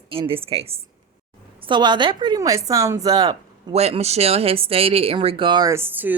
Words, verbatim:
in this case. So while that pretty much sums up what Michelle has stated in regards to